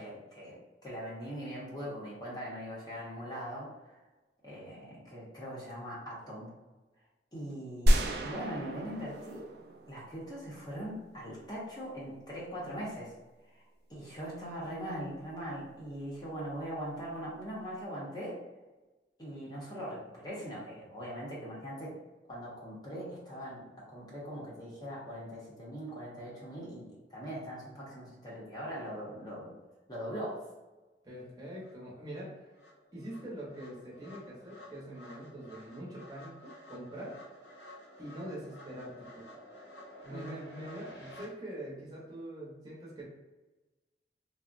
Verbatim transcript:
que, que la vendí ni bien pude porque me di cuenta que no iba a llegar a ningún lado, eh, que creo que se llama Atom. Y bueno, ni bien invertí, las criptos se fueron al tacho en tres cuatro meses. Y yo estaba re mal, re mal. Y dije, bueno, voy a aguantar. Bueno, menos mal que aguanté. Y no solo recuperé, sino que obviamente que imagínate, cuando compré, estaban, compré como que te dijera cuarenta y siete mil, cuarenta y ocho mil y también están en sus máximos históricos. Y ahora lo, do- lo, lo dobló. Perfecto. Mira, hiciste lo que se tiene que hacer, que es en momentos de mucho pánico, comprar y no desesperarte tú. Me, me, me- me- sé que quizá tú sientes que